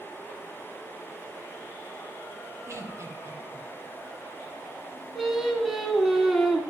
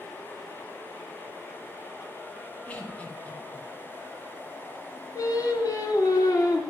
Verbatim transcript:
(no speech)